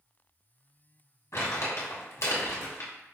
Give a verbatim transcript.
(no speech)